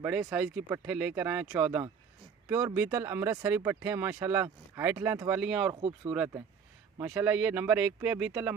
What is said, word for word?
बड़े साइज़ की पट्ठे लेकर आए चौदह। प्योर बीतल अमृतसरी पट्ठे हैं माशाल्लाह, हाइट लेंथ वाली हैं और ख़ूबसूरत हैं माशाल्लाह। ये नंबर एक पे है बीतल